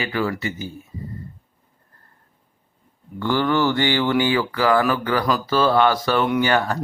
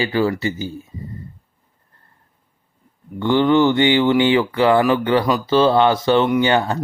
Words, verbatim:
అనేటువంటిది గురుదేవుని యొక్క అనుగ్రహంతో ఆ సౌజ్ఞ